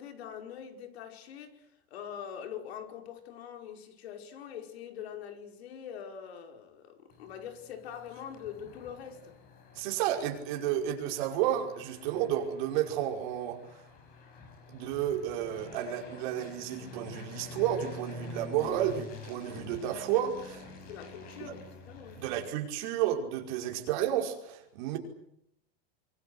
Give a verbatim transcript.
d'un œil détaché euh, le, un comportement, une situation et essayer de l'analyser, euh, on va dire, séparément de, de tout le reste. C'est ça, et, et, de, et de savoir, justement, de, de mettre en... en de euh, l'analyser du point de vue de l'histoire, du point de vue de la morale, du point de vue de ta foi, de la culture, de, la culture, de tes expériences. Mais